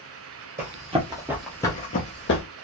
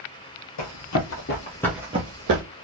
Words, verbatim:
(no speech)